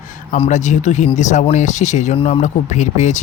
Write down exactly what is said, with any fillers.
আমরা যেহেতু হিন্দি শ্রাবণে এসেছি সেই জন্য আমরা খুব ভিড় পেয়েছি।